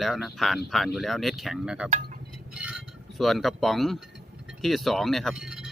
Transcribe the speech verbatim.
แล้วนะผ่านผ่านอยู่แล้วเน็ตแข็งนะครับส่วนกระป๋องที่สองเนี่ยครับ